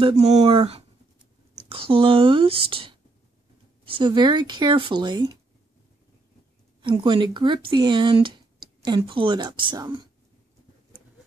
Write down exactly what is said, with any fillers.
bit more closed. So very carefully, I'm going to grip the end and pull it up some.